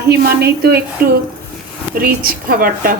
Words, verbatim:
শাহি মানেই তো একটু রিচ খাবারটা